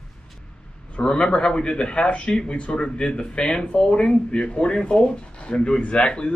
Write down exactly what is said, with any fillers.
So remember how we did the half sheet? We sort of did the fan folding, the accordion folds. We're going to do exactly the